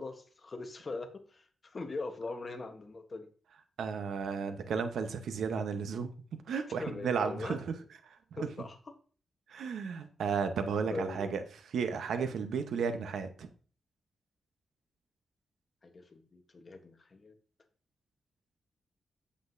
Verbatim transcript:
خلاص خلص ف بيقف العمر هنا عند النقطة دي. آه ده كلام فلسفي زيادة عن اللزوم واحنا ماشي بنلعب. والله. صح. آه طب هقول لك على طيب حاجة، في حاجة في البيت وليها جناحات. حاجة في البيت وليها جناحات.